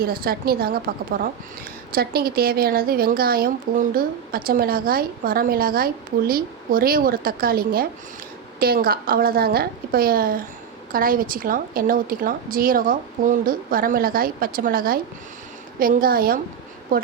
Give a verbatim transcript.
இதில் சட்னி தாங்க பார்க்க போகிறோம். சட்னிக்கு தேவையானது வெங்காயம், பூண்டு, பச்சை மிளகாய், வரமிளகாய், புளி, ஒரே ஒரு தக்காளிங்க, தேங்காய், அவ்வளோதாங்க. இப்போ கடாய் வச்சுக்கலாம், எண்ணெய் ஊற்றிக்கலாம். ஜீரகம், பூண்டு, வரமிளகாய், பச்சை மிளகாய், வெங்காயம்